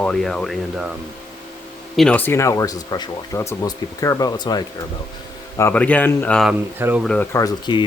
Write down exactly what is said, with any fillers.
quality out, and um, you know, seeing how it works as a pressure washer. That's what most people care about. That's what I care about. Uh, but again, um, head over to Cars with Key.